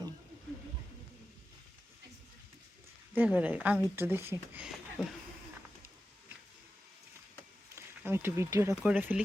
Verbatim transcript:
দেখো দেখ আমি একটু দেখি, আমি একটু ভিডিওটা করে ফেলি।